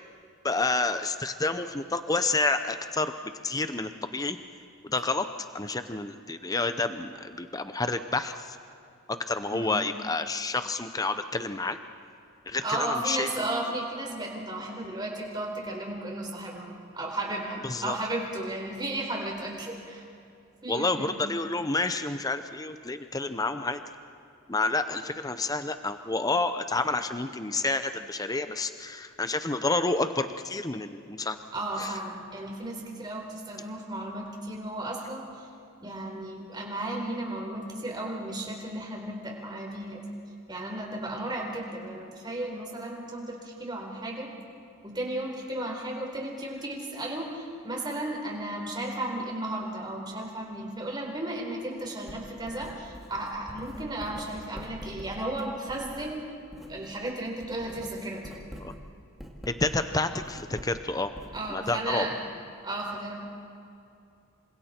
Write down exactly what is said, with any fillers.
بقى استخدامه في نطاق واسع اكتر بكتير من الطبيعي، وده غلط. انا شايف ان الاي اي ده بيبقى محرك بحث اكتر ما هو يبقى شخص ممكن اقعد اتكلم معاه. غير كده انا اه مش في ناس شايف. اه في في ناس بقت متوحدة دلوقتي بتقعد تكلمه كأنه صاحبها او حبيبها او بالظبط. حبيبته، يعني في ايه حضرتك؟ في والله وبرد عليه يقول لهم ماشي ومش عارف ايه، وتلاقيه بيتكلم معاهم عادي. مع لا الفكره نفسها لا، هو اه اتعمل عشان يمكن يساعد البشريه، بس انا شايف ان ضرره اكبر بكتير من المساعده. اه فعلا، يعني في ناس كتير قوي بتستخدمه في معلومات كتير، هو اصلا يعني بيبقى معاه لينا معلومات كتير قوي من الشات اللي احنا بنبدأ معاه بيها دي. يعني انا ده بقى مرعب جدا. انا متخيل مثلا تفضل تحكي له عن حاجة، وتاني يوم تحكي له عن حاجة، وتاني يوم تيجي تسأله مثلا انا مش عارف اعمل ايه النهارده، او مش عارف اعمل ايه، فيقول لك بما انك انت شغال في كذا ع- ع- ممكن أ- مش عارف اعمل لك ايه. يعني هو مخزن الحاجات اللي انت بتقولها دي في ذاكرته. الداتا بتاعتك في ذاكرته، اه ما اه ده فانا حرام. اه فانا